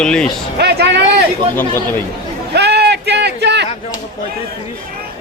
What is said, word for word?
চল্লিশ দাম কত ভাই?